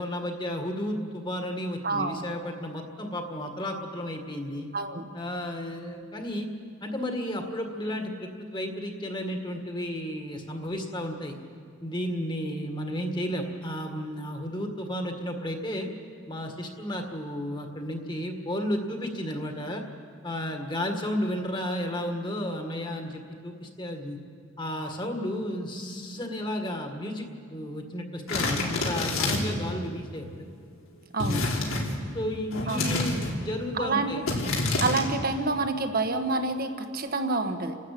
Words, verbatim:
వాళ్ళ మధ్య హుదూద్, తుఫానని వచ్చింది. ఆ! విశాఖపట్నం మొత్తం పాపం అతలాకుతలం అయిపోయింది. అవును. ఆహ్, కానీ అంటే మరి అప్పుడప్పుడు ఇలాంటి ప్రకృతి వైపరీత్యాలనేటువంటివి సంభవిస్తా ఉంటాయి. దీన్ని మనం ఏం చేయలేం. ఆహ్, హ్మ్, ఆ హుదూద్, తుఫాన్ వచ్చినప్పుడైతే మా సిస్టర్ నాకు అక్కడి నుంచి ఫోన్‌లో చూపించిందనమాట. ఆహ్, గాలి సౌండ్ వినరా ఎలా ఉందో అన్నయ్య అని చెప్పి చూపిస్తే అది ఆ సౌండు జ్ అని ఇలాగా మ్యూజిక్ వచ్చినట్టొస్తే అంత బలంగా గాలులు వీసాయండి. అవును. సో ఇవి ఓకే. జరుగుతా ఉంటాయి. అలాంటి అలాంటి టైంలో మనకి భయం అనేది ఖచ్చితంగా ఉంటది.